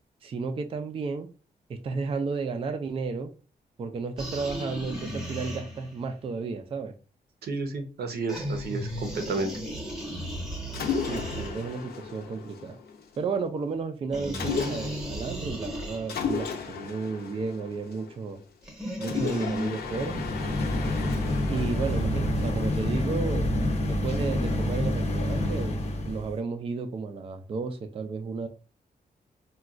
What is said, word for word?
sino que también estás dejando de ganar dinero porque no estás trabajando, entonces al final gastas más todavía, ¿sabes? Sí, sí, sí, así es, así es, completamente. Sí, sí, es una situación complicada. Pero bueno, por lo menos al final fuimos a- al antro y la verdad sí la pasé muy bien, había mucho, muchos de mis amigos fuertes. Y bueno, imagínate, o sea, como te digo, después de, de comer en el restaurante, nos habremos ido como a las doce tal vez una,